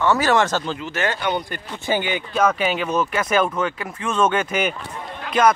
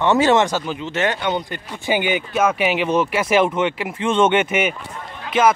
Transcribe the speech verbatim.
आमिर हमारे साथ मौजूद है, हम उनसे पूछेंगे क्या कहेंगे, वो कैसे आउट हुए, कंफ्यूज हो गए थे, क्या